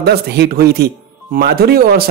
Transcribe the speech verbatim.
जबरदस्त हिट हुई थी। माधुरी और